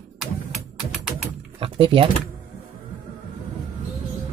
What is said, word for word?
Aktif ya.